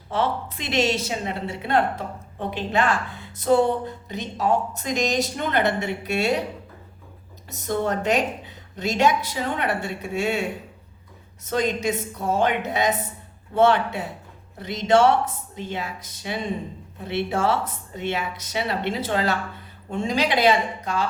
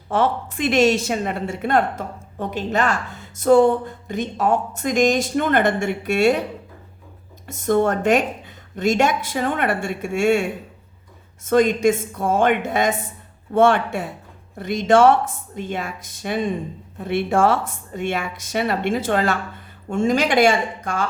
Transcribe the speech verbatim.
Oxidation நடந்திருக்குன்னு அர்த்தம். ஓகேங்களா? ஸோ ரி ஆக்சிடேஷனும் நடந்திருக்கு, ஸோ தட் ரிடக்ஷனும் நடந்திருக்குது. So it is called as what? Redox reaction. Redox reaction அப்படின்னு சொல்லலாம். ஒன்றுமே கிடையாது. கா